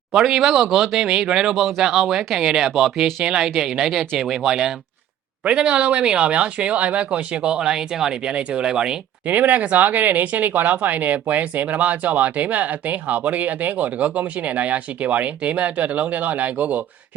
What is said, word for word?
ပေါ်တူဂီဘက်ကိုဂိုးသွင်းပြီးရိုနယ်ဒိုပုံစံအောင်ပွဲခံခဲ့တဲ့အပေါ်ဖြည့်ရှင်းလိုက်တဲ့ United ကျယ်ဝင်ဝိုင်လန်ပရိသတ်များလုံးပဲမင်္ဂလာပါရွှေရိုး iPad ကွန်ရှင်ကို online အကျဉ်းကနေပြန်လည်ကြိုဆိုလိုက်ပါတယ်ဒီနေ့မနက်ကစားခဲ့တဲ့ Nation League Quarter Final ပွဲစဉ်ပထမအကြော့မှာဒိမတ်အသင်းဟာပေါ်တူဂီအသင်းကိုတကောကောမရှိနဲ့နိုင်ရရှိခဲ့ပါတယ်ဒိမတ်အတွက်တလုံးတည်းသောအနိုင်ဂိုးကို